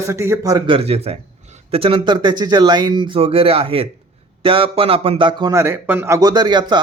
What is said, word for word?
साठी हे फार गरजेचं आहे. त्याच्यानंतर त्याचे ज्या लाईन्स वगैरे आहेत त्या पण आपण दाखवणार आहे. पण अगोदर याचा